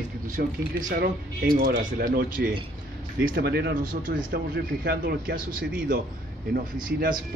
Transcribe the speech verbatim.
institución que ingresaron en horas de la noche. De esta manera nosotros estamos reflejando lo que ha sucedido en oficinas